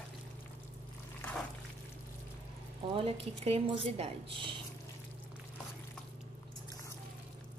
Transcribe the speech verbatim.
Olha que cremosidade.